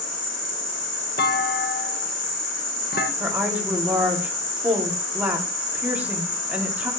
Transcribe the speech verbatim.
Her eyes were large, full, black, piercing, and it touched